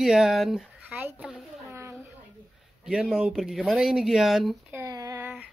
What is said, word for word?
Gian. Hai teman-teman. Gian mau pergi kemana ini Gian? Ke